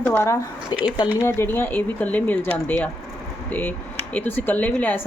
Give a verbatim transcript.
ਦੁਬਾਰਾ ਤੇ ਇਹ ਕੱਲੀਆਂ ਜਿਹੜੀਆਂ ਇਹ ਵੀ ਕੱਲੇ ਮਿਲ ਜਾਂਦੇ ਆ ਤੇ ਇਹ ਤੁਸੀਂ ਕੱਲੇ ਵੀ ਲੈ